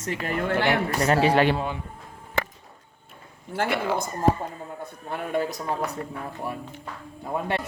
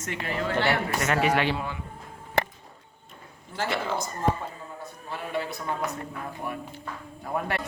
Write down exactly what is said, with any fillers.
Dagan guys, lagi mo on. Nangit ko sa kumapa ng mga kasut. Wala daw ko sa mga kasut na ako on. Na one day